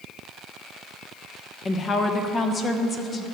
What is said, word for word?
And how are the crown servants of today?